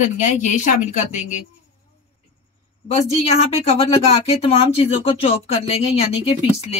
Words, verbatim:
करनी है ये शामिल कर देंगे। बस जी यहाँ पे कवर लगा के तमाम चीजों को चॉप कर लेंगे यानी कि पीस लेंगे।